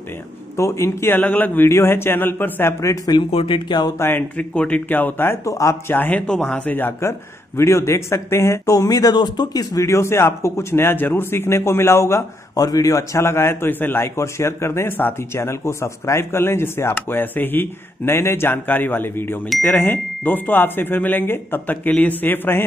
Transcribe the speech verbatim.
हैं। तो इनकी अलग अलग वीडियो है चैनल पर, सेपरेट फिल्म कोटेड क्या होता है, एंट्रिक कोटेड क्या होता है, तो आप चाहें तो वहां से जाकर वीडियो देख सकते हैं। तो उम्मीद है दोस्तों कि इस वीडियो से आपको कुछ नया जरूर सीखने को मिला होगा, और वीडियो अच्छा लगा है तो इसे लाइक और शेयर कर दें, साथ ही चैनल को सब्सक्राइब कर लें, जिससे आपको ऐसे ही नए नए जानकारी वाले वीडियो मिलते रहें। दोस्तों आपसे फिर मिलेंगे, तब तक के लिए सेफ रहें।